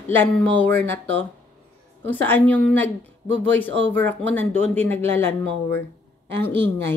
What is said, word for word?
land mower na to. Kung saan yung nag-voice over ako, nandoon din nagla-land mower. Ang ingay.